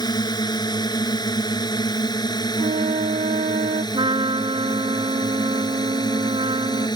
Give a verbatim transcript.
(no speech)